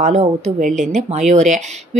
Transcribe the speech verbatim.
Follow అవుతూ వెళ్ళింది మయూరే.